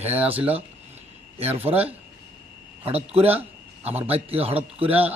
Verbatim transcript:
হে আসিল এরপরে হঠাৎ করে আমার বাইর থেকে হঠাৎ করে